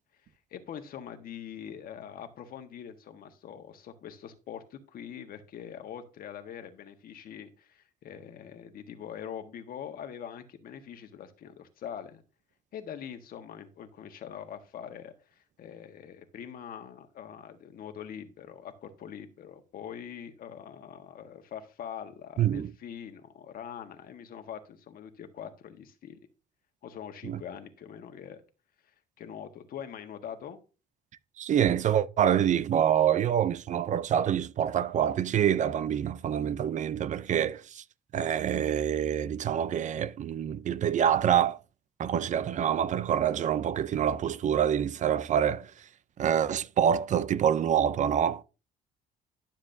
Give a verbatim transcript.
E poi insomma di eh, approfondire insomma sto- sto- questo sport qui perché oltre ad avere benefici eh, di tipo aerobico aveva anche benefici sulla spina dorsale e da lì insomma mi- ho cominciato a fare eh, prima eh, nuoto libero, a corpo libero, poi eh, farfalla, Mm. delfino, rana e mi sono fatto insomma tutti e quattro gli stili. O sono cinque anni più o meno che che nuoto. Tu hai mai nuotato? Sì, Enzo, guarda, ti dico, io mi sono approcciato agli sport acquatici da bambino fondamentalmente perché eh, diciamo che mh, il pediatra ha consigliato a mia mamma per correggere un pochettino la postura di iniziare a fare eh, sport tipo il nuoto, no?